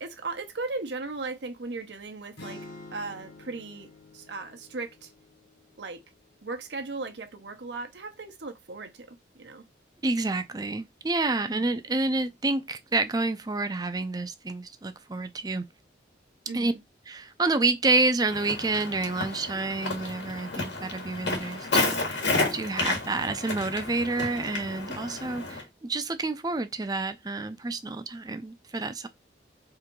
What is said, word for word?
It's uh, it's good in general, I think, when you're dealing with, like, a pretty uh, strict, like, work schedule, like, you have to work a lot, to have things to look forward to, you know? Exactly. Yeah, and it, and I think that going forward, having those things to look forward to, and Mhm. on the weekdays or on the weekend during lunchtime, whatever, I think that'd be really nice to have that as a motivator, and also just looking forward to that um, personal time for that self.